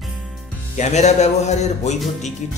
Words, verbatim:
camera ব্যবহারের বৈধ ticket